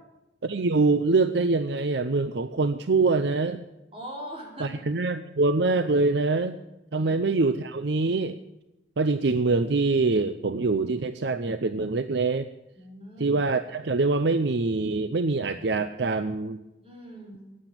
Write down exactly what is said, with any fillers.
เอ้ยอยู่เลือกได้ยังไงอ่ะเมืองของคนชั่วนะอ๋อไปกันน่ากลัวมากเลยนะทำไมไม่อยู่แถวนี้เพราะจริงๆเมืองที่ผมอยู่ที่เท็กซัสเนี่ยเป็นเมืองเล็กอืๆที่ว่ามแทบจะเรียกว่าไม่มีไม่มีอาชญากรรมอืม